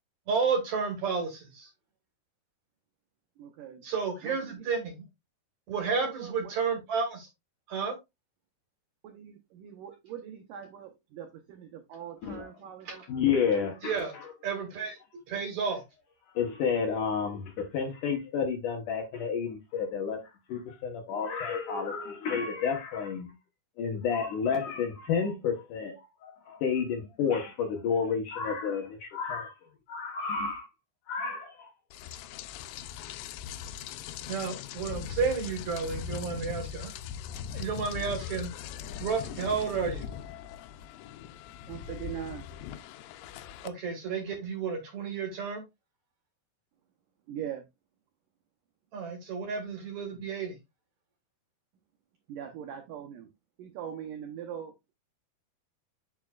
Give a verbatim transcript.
All term policies. Okay. So here's the thing. What happens with term policy, huh? What did he, he what, what did he type up? The percentage of all term policies? Yeah. Yeah, ever pay, pays off. It said, um, the Penn State study done back in the eighties said that less than two percent of all term policies stayed a death claim, and that less than ten percent stayed in force for the duration of the initial term period. Now, what I'm saying to you, Charlie, if you don't mind me asking, you don't mind me asking, roughly, how old are you? I'm fifty-nine. Okay, so they gave you, what, a twenty-year term? Yeah. All right, so what happens if you live to be eighty? That's what I told him. He told me in the middle,